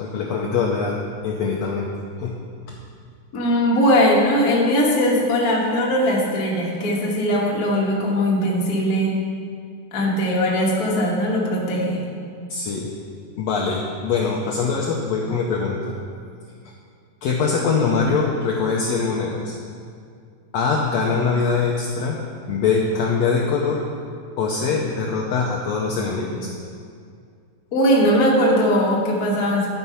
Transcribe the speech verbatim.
Le palmitas valoran infinitamente. Mm, bueno, el mío sí es o la flor o la estrella, que eso sí lo, lo vuelve como invencible ante varias cosas, ¿no? Lo protege. Sí. Vale. Bueno, pasando a eso, voy con mi pregunta. ¿Qué pasa cuando Mario recoge cien monedas? A. Gana una vida extra. B. Cambia de color. O C. Derrota a todos los enemigos. Uy, no me acuerdo qué pasaba.